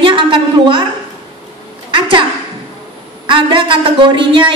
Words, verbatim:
akan keluar acak. Ada kategorinya